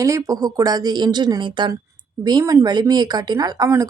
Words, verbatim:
மேலே போகக்கூடாது என்று நினைத்தான். பீமன் வலிமையை காட்டினால் அவனுக்கு